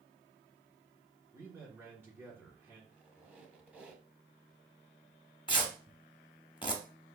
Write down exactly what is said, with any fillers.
Three men ran together, hand